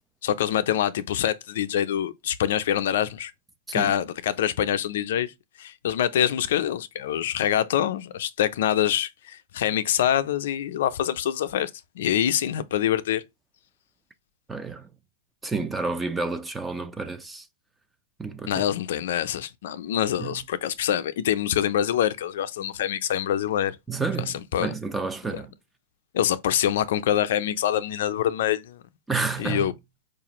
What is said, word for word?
Só que eles metem lá tipo o set de D J do, dos espanhóis que vieram de Erasmus. Cá, cá três espanhóis são D Js. Eles metem as músicas deles, que é os regatons, as tecnadas remixadas, e lá fazemos todos a festa. E aí sim, dá para divertir. Ah, é. Sim, estar a ouvir Bella Ciao não parece muito Não, bacana. eles não têm dessas. Não, mas eles por acaso percebem. E tem músicas em brasileiro, que eles gostam do remix em brasileiro. Sério? Já sempre Bem, para... não estava à espera. Eles apareciam lá com cada remix lá da Menina de Vermelho. E eu,